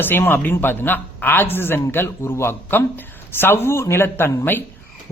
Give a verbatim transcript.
சேமம் அப்படின்னு பாத்தீங்கன்னா ஆக்சிஜன்கள் உருவாக்கம், சவ்வு நிலத்தன்மை,